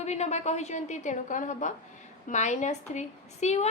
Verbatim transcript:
भी नबा कही तेणु कौन हम माइनस थ्री सी वन